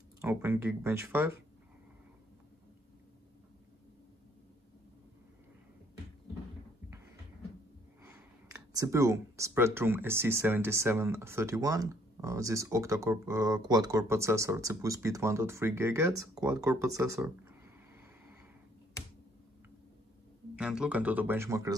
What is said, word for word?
Open Geekbench five. C P U Spreadtrum S C seven seven three one. Uh, this octa-core uh, quad-core processor, C P U speed one point three gigahertz, quad-core processor. And look into the benchmark results.